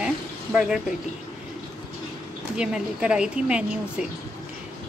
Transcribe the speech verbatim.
Burger patty ये मैं लेकर आई थी मेन्यू से।